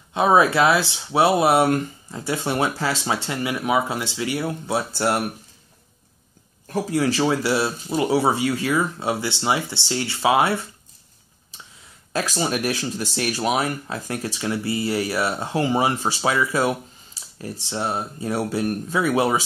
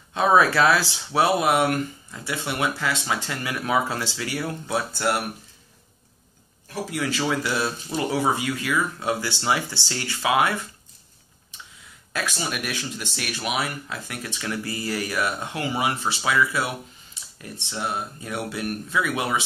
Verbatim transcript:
Alright guys, well, um, I definitely went past my ten minute mark on this video, but um, hope you enjoyed the little overview here of this knife, the Sage five. Excellent addition to the Sage line. I think it's going to be a, a home run for Spyderco. It's uh, you know, been very well received.